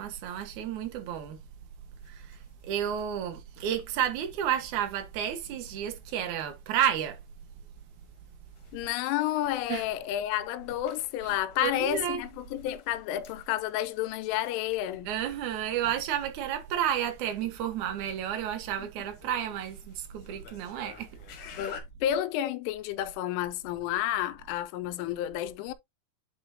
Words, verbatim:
Achei muito bom. Eu, eu sabia que eu achava até esses dias que era praia. Não, é, é água doce lá. Parece, é. né? Porque tem, é por causa das dunas de areia. Uhum, eu achava que era praia, até me informar melhor, eu achava que era praia, mas descobri que não é. Pelo que eu entendi da formação lá, a formação do, das dunas,